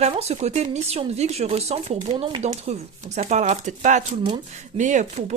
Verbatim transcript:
Vraiment ce côté mission de vie que je ressens pour bon nombre d'entre vous. Donc ça parlera peut-être pas à tout le monde, mais pour bon